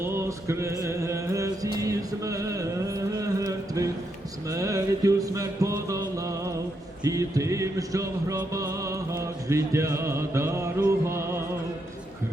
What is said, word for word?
Воскрес із мертвих, смертю смерть подолав, і тим, що в гробах життя дарував.